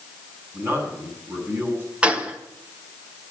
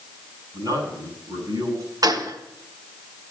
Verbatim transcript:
nine reveals